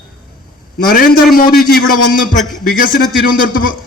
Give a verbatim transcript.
നരേന്ദ്രമോദിജി ഇവിടെ വന്ന് വികസന തിരുവനന്തപുരത്ത്